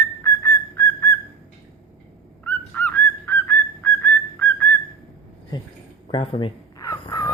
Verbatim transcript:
Hey, grab for me.